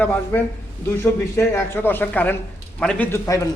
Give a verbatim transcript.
আসবেন দুইশো বিশে একশো দশের কারেন্ট মানে বিদ্যুৎ পাইবেন।